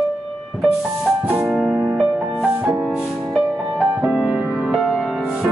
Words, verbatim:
(no speech)